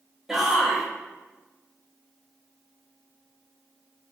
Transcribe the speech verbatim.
Die!